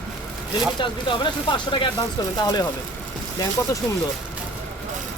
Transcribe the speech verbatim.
Delivery charge দিতে হবে না, শুধু পাঁচশো টাকা অ্যাডভান্স করবেন তাহলে হবে। দেখেন কত সুন্দর,